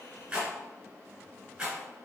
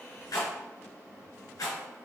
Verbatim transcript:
(no speech)